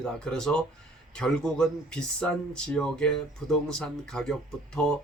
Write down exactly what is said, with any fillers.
그래서 결국은 비싼 지역의 부동산 가격부터